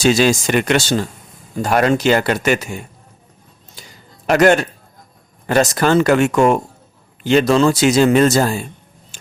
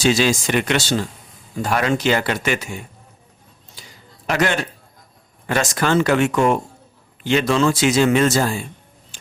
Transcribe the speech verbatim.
चीज़ें श्री कृष्ण धारण किया करते थे। अगर रसखान कवि को ये दोनों चीज़ें मिल जाएं